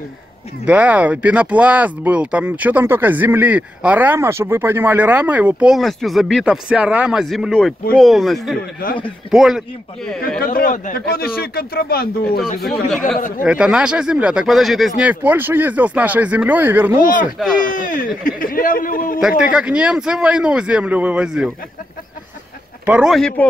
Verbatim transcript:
Да, пенопласт был, там что там только земли. А рама, чтобы вы понимали, рама его полностью забита, вся рама землей, полностью. Пол... Так он еще и контрабанду возит. Это наша земля? Так подожди, ты с ней в Польшу ездил с нашей землей и вернулся? Так ты как немцы в войну землю вывозил. Пороги пол...